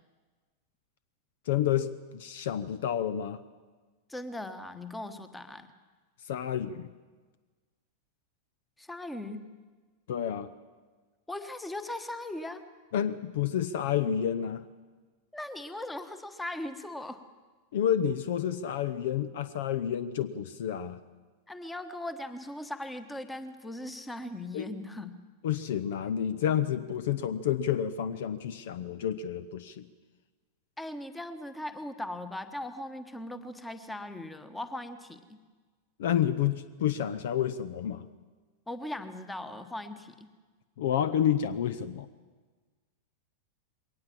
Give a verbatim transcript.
真的想不到了吗？真的啊，你跟我说答案。鲨鱼。鲨鱼？对啊。我一开始就猜鲨鱼啊。但不是鲨鱼烟啊。那你为什么会说鲨鱼错？因为你说是鲨鱼烟啊，鲨鱼烟就不是啊。啊，你要跟我讲说鲨鱼对，但不是鲨鱼烟啊。不行啊，你这样子不是从正确的方向去想，我就觉得不行。哎、欸，你这样子太误导了吧？这样我后面全部都不猜鲨鱼了，我要换一题。那你不不想一下为什么吗？我不想知道了，换一题。我要跟你讲为什么。